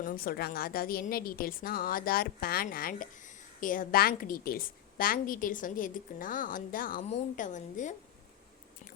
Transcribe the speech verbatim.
கொடுக்கணும்னு சொல்கிறாங்க. அதாவது என்ன டீட்டெயில்ஸ்னால் Aadhaar, pan and bank details. Bank details வந்து எதுக்குன்னா அந்த அமௌண்ட்டை வந்து